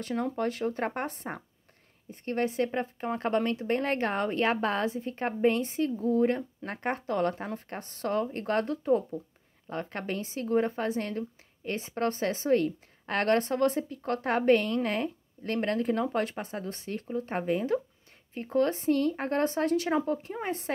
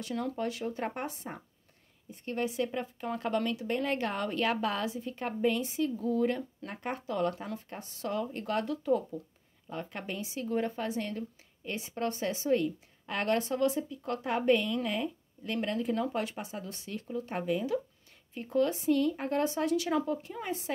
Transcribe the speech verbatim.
não pode ultrapassar. Isso aqui vai ser para ficar um acabamento bem legal e a base ficar bem segura na cartola, tá? Não ficar só igual a do topo. Ela vai ficar bem segura fazendo esse processo aí. Aí agora é só você picotar bem, né? Lembrando que não pode passar do círculo, tá vendo? Ficou assim. Agora é só a gente tirar um pouquinho o excesso